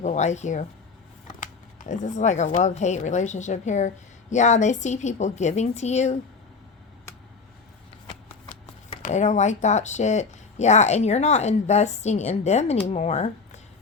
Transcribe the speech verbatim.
People like you. This is like a love-hate relationship here. Yeah, and they see people giving to you. They don't like that shit. Yeah, and you're not investing in them anymore.